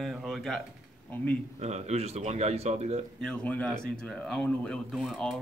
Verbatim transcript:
how it got on me. Uh, it was just the one guy you saw do that? Yeah, it was one guy yeah. I seen do that. I don't know what it was doing all